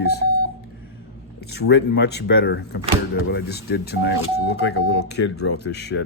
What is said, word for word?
It's written much better compared to what I just did tonight, which looked like a little kid wrote this shit.